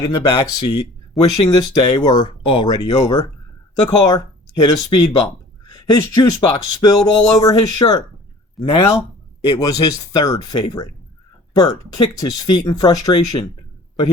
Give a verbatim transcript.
in the back seat, wishing this day were already over. The car hit a speed bump. His juice box spilled all over his shirt. Now it was his third favorite. Bert kicked his feet in frustration,